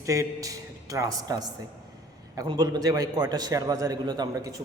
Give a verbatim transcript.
State trust আছে। এখন বলবেন যে ভাই কয়টা শেয়ার বাজার, এগুলো তো আমরা কিছু